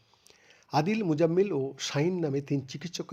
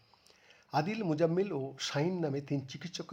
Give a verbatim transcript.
আদিল, মুজাম্মিল ও শাহীন নামে তিন চিকিৎসক